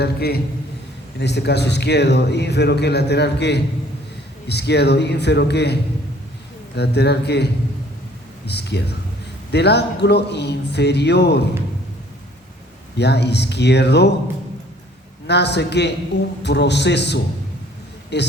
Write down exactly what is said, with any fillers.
que en este caso izquierdo, ínfero que, lateral que, izquierdo, ínfero que, lateral que, izquierdo. Del ángulo inferior, ya izquierdo, nace que un proceso.